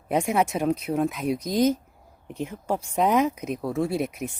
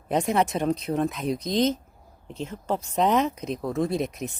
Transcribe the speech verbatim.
야생화처럼 키우는 다육이, 여기 흑법사, 그리고 루비 레크리스.